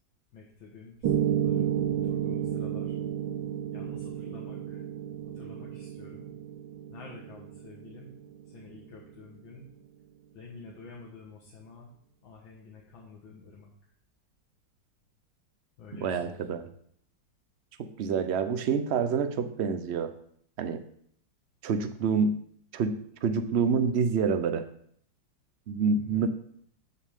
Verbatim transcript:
Mektebim, sınıflarım, oturduğum sıralar. Yalnız hatırlamak, hatırlamak istiyorum. Nerede kaldı sevgilim? Seni ilk öptüğüm gün. Rengine doyamadığım o sema, ahengine kanmadığım ırmak. Böyle Vay işte. arkadaş. Çok güzel ya. Bu şeyin tarzına çok benziyor. Hani çocukluğum ço- çocukluğumun diz yaraları. M-